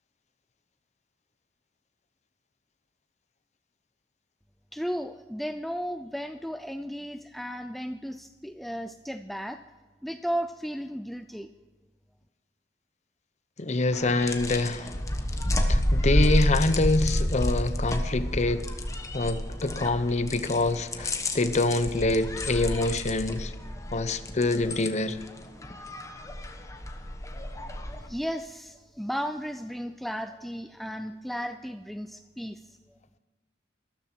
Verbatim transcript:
True, they know when to engage and when to sp- uh, step back without feeling guilty. Yes, and uh, they handles uh, conflict uh, calmly because they don't let emotions or spill everywhere. Yes, boundaries bring clarity and clarity brings peace.